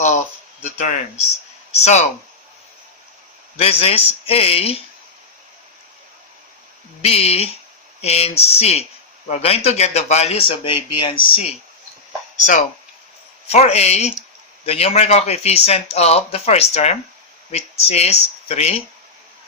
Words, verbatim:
of the terms. So this is A, B, and C. We're going to get the values of A, B, and C. So for A, the numerical coefficient of the first term, which is three,